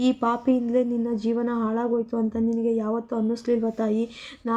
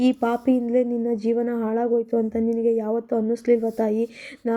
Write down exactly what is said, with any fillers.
ಈ ಪಾಪಿಯಿಂದಲೇ ನಿನ್ನ ಜೀವನ ಹಾಳಾಗೋಯ್ತು ಅಂತ ನಿನಗೆ ಯಾವತ್ತೂ ಅನ್ನಿಸ್ಲಿಲ್ವ ತಾಯಿ? ನಾ